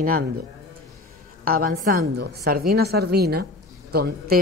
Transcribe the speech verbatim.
Avanzando sardina a sardina con